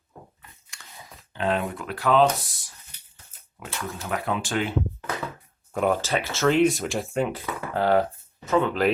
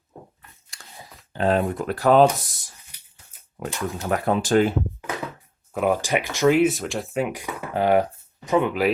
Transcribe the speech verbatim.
Um, we've got the cards, which we can come back onto. Got our tech trees, which I think uh, probably